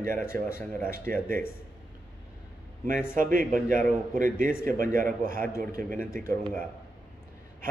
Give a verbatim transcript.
बंजारा सेवा संघ राष्ट्रीय अध्यक्ष, मैं सभी बंजारों, पूरे देश के बंजारों को हाथ जोड़ के विनती करूंगा,